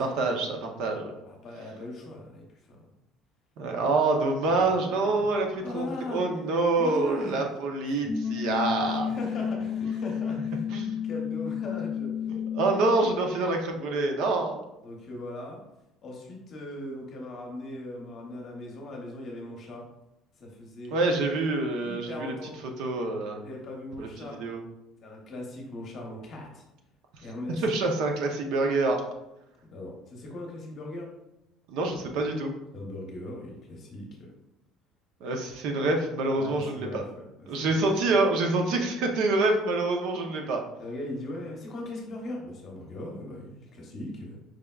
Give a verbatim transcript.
Partage, ça partage. Ah, pas, elle a pas eu le choix, elle avait pu faire. Oh, dommage, non, elle a pris trop. Oh non, la polizia. Quel dommage. Oh non, je dois finir la crème brûlée, non. Donc euh, voilà. Ensuite, euh, donc elle m'a ramené, euh, m'a ramené à la maison. À la maison, il y avait mon chat. Ça faisait Ouais, j'ai vu, euh, j'ai hyper vu les petites longtemps photos que euh, j'avais pas vu pour mon les petites chat. vidéos. C'est un classique, mon chat, mon cat. Et en même- Le chat, c'est un classique burger. Alors, tu sais quoi un classique burger? Non, je sais pas du tout. Un burger, il est classique. Euh, si c'est une ref, malheureusement, Ah, je c'est ne l'ai bref, pas. ouais. J'ai C'est- senti, hein, j'ai senti que c'était une ref, malheureusement, je ne l'ai pas. Le gars, il dit, ouais, c'est quoi un classique burger? Bah, c'est un burger, ouais, ouais, il est classique.